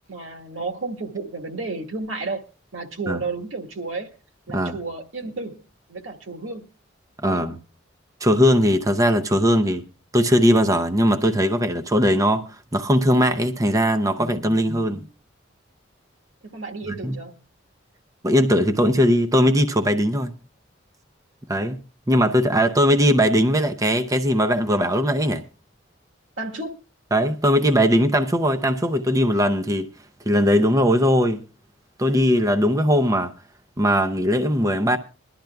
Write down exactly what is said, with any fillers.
mà nó không phục vụ về vấn đề thương mại đâu, mà chùa À, nó đúng kiểu chùa ấy, là à, chùa Yên Tử với cả chùa Hương. à. Chùa Hương thì thật ra là chùa Hương thì tôi chưa đi bao giờ, nhưng mà tôi thấy có vẻ là chỗ đấy nó nó không thương mại ấy, thành ra nó có vẻ tâm linh hơn. Thế còn bạn đi Yên Tử chưa? Mà Yên Tử thì tôi cũng chưa đi, tôi mới đi chùa Bái Đính thôi. Đấy, nhưng mà tôi à, tôi mới đi Bái Đính với lại cái cái gì mà bạn vừa bảo lúc nãy nhỉ. Tam Trúc. Đấy, tôi mới đi Bái Đính Tam Trúc thôi. Tam Trúc thì tôi đi một lần thì thì lần đấy đúng là ối rồi. Tôi đi là đúng cái hôm mà mà nghỉ lễ mười tháng ba.